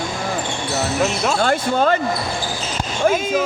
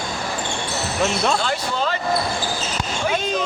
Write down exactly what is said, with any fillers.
Banda. Nice one. Ay,